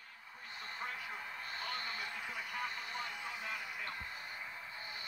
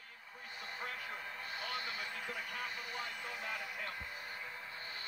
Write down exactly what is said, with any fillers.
Increase the pressure on them if he's going to capitalize on that attempt.